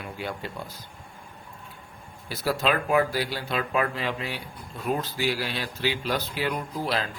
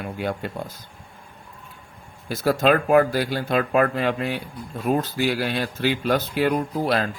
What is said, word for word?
होगी आपके पास। इसका थर्ड पार्ट देख लें। थर्ड पार्ट में हमें रूट्स दिए गए हैं three plus square root two and